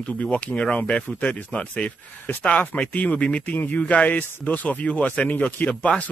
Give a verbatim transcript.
to be walking around barefooted is not safe. The staff, my team will be meeting you guys. Those of you who are sending your kid, the bus